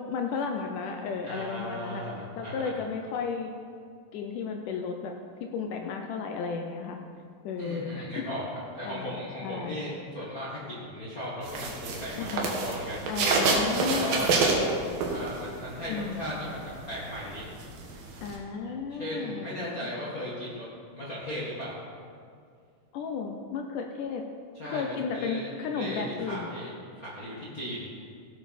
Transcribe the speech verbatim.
มันฝรั่งอะนะเอออะไรประมาณนั้นอะเราก็เลยจะไม่ค่อยกินที่มันเป็นรสแบบที่ปรุงแต่งมากเท่าไหร่อะไรอย่างเงี้ยค่ะเอออืมอืมนึกออกครับแต่ของผมของใช่ผมนี่ส่วนมากถ้ากินผมนี่ชอบรสที่มันปรุงแต่งมาจากตัวเหมือนกันอ๋อเพราะว่าเอ่อมันมันให้รสชาติที่มันแปลกใหม่ดีอ่าเช่นไม่แน่ใจว่าเคยกินรสมะเขือเทศหรือเปล่าโอ้มะเขือเทศใช่เคยมันจะมีกินแต่เป็นขนมเลแบบอื่น ที่ขายขายอยู่ที่จีน